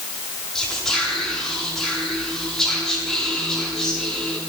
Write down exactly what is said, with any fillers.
It's the time, time, judgment, judgment.